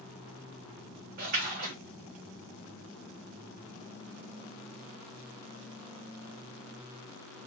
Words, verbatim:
(no speech)